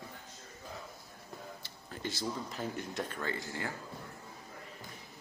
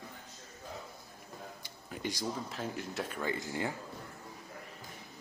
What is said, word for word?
It's all been painted and decorated in here.